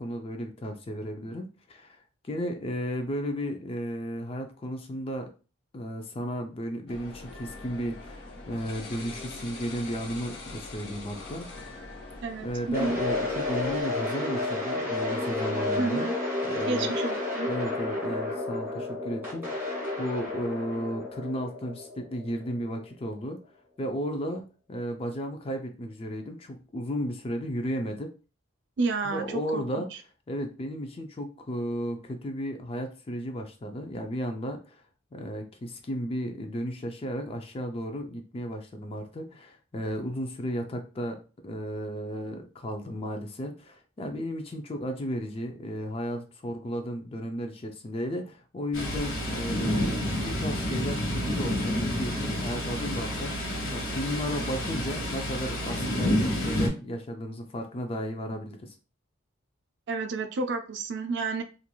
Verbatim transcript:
konuda böyle bir tavsiye verebilirim. Gene e, böyle bir e, hayat konusunda e, sana böyle benim için keskin bir e, dönüşü simgeleyen bir anımı da söyleyeyim hatta. Evet. E, ben e, çok önemli bir kaza geçirdim e, lise Hı zamanında. hı. E, Geçmiş olsun. evet evet e, sağ ol, teşekkür ettim. Bu e, tırın altına bisikletle girdiğim bir vakit oldu ve orada e, bacağımı kaybetmek üzereydim. Çok uzun bir sürede yürüyemedim. Ve Ya çok orada korkunç. evet benim için çok e, kötü bir hayat süreci başladı. Yani bir anda e, keskin bir dönüş yaşayarak aşağı doğru gitmeye başladım artık. E, uzun süre yatakta e, kaldım maalesef. Ya benim için çok acı verici, e, hayat sorguladığım dönemler içerisindeydi. O yüzden e, bu tarz şeyler bir olsa, bir hayat adım baksa, bak bunlara bakınca ne kadar aslında iyi şeyler yaşadığımızın farkına dahi varabiliriz. Evet evet çok haklısın. Yani